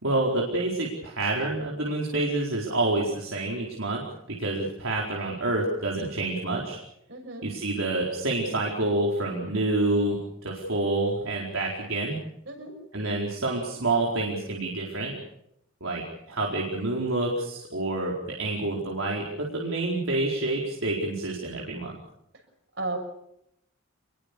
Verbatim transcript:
Well, the basic pattern of the moon's phases is always the same each month because its path around Earth doesn't change much. You see the same cycle from new to full and back again. And then some small things can be different, like how big the moon looks or the angle of the light, but the main phase shapes stay consistent every month. Oh,